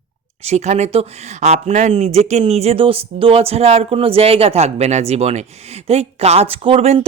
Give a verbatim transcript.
সেখানে তো আপনার নিজেকে নিজে দোষ দেওয়া ছাড়া আর কোনো জায়গা থাকবে না জীবনে। তাই কাজ করবেন তো